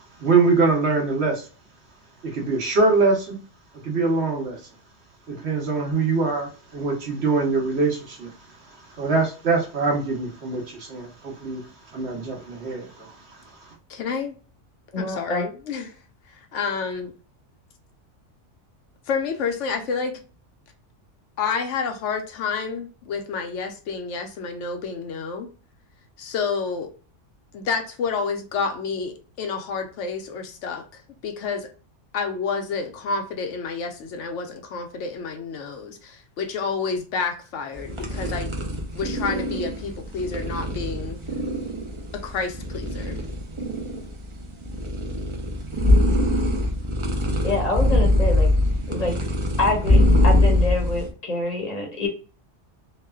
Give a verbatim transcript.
when we're going to learn the lesson. It could be a short lesson, it could be a long lesson. Depends on who you are and what you do in your relationship. So that's that's what I'm getting from what you're saying. Hopefully I'm not jumping ahead. So. Can I? I'm sorry. um, for me personally, I feel like I had a hard time with my yes being yes and my no being no. So that's what always got me in a hard place or stuck, because I wasn't confident in my yeses and I wasn't confident in my nos, which always backfired because I was trying to be a people pleaser, not being a Christ pleaser. Yeah, I was gonna say like like I agree. I've been there with Carrie, and it